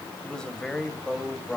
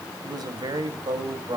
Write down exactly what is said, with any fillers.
It was a very low